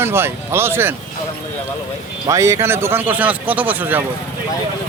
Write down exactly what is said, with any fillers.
ভাই ভালো আছেন? আলহামদুলিল্লাহ ভালো ভাই। ভাই এখানে দোকান করছেন আজ কত বছর যাবত?